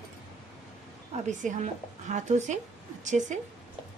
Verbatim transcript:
अब इसे हम हाथों से अच्छे से